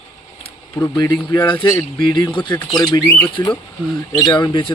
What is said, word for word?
পুরো breeding pair আছে, breeding করছে, একটু পরে ব্রিডিং করছিল, এটা আমি বেঁচে